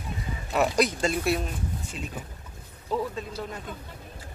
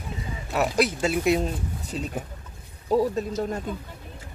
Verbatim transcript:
Ah, uy, dalhin ko yung sili ko. Oo, dalhin daw natin.